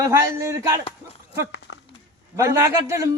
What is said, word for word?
ফাইলের কাট না কাটলে